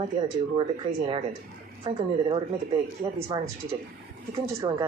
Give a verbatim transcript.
Like the other two, who were a bit crazy and arrogant. Franklin knew that in order to make it big, he had to be smart and strategic. He couldn't just go and gun